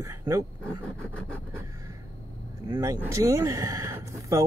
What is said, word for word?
Nope. nineteen.